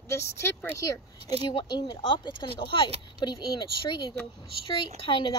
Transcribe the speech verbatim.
this tip right here. If you want aim it up, it's gonna go higher. But if you aim it straight, you go straight, kind of